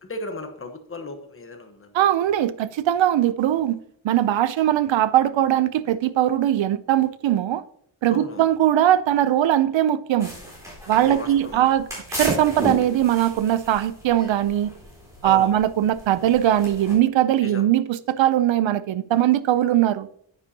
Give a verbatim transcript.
అంటే ఇక్కడ మన ప్రభుత్వ లోపం ఏదైనా ఆ! ఉందంటారా? ఉంది. ఖచ్చితంగా ఉంది. ఇప్పుడు మన భాష మనం కాపాడుకోవడానికి ప్రతి పౌరుడు ఎంత ముఖ్యమో, ప్రభుత్వం అవునవును. కూడా తన రోల్ అంతే ముఖ్యం. వాళ్ళకి వాస్తవం. ఆ అక్షర సంపద అనేది మనకున్న సాహిత్యం గాని, ఆహ్, అవునవును. మనకున్న కథలు గాని, ఎన్ని కథలు, నిజం. ఎన్ని పుస్తకాలున్నాయి, మనకి ఎంతమంది కవులున్నారు.